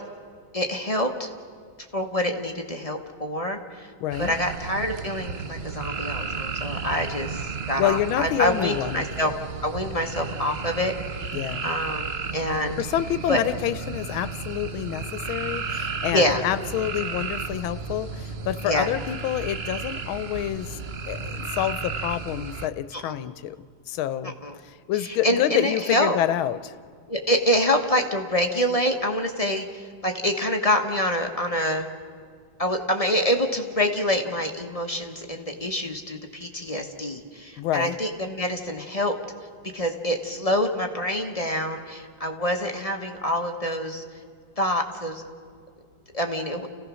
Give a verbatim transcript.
it helped for what it needed to help for, but Right. I got tired of feeling like a zombie all the time, so I just got Well, you're off. not I the I only weaned one. myself I weaned myself off of it, Yeah. um, For and some people, but medication is absolutely necessary and Yeah. absolutely wonderfully helpful, but for other Yeah. people, it doesn't always, eh, solve the problems that it's Mm-mm. trying to. So, Mm-mm. it was good And good and that it you figured that helped. out. It it it helped, like, to regulate, I wanna say, like, it kinda got me on a on a I wa I'm a able to regulate my emotions and the issues through the PTSD, and I Right. think the medicine helped because it slowed my brain down. I wasn't having all of those thoughts, those I mean, it wa